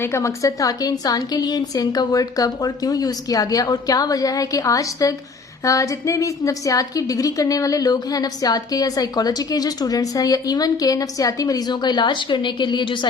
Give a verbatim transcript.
का मकसद था कि इंसान के लिए इंसान का वर्ड कब और क्यों यूज किया गया और क्या वजह है कि आज तक जितने भी नफ्सियात की डिग्री करने वाले लोग हैं, नफ्सियात के या साइकोलॉजी के जो स्टूडेंट्स हैं या इवन के नफ्सियाती मरीजों का इलाज करने के लिए जो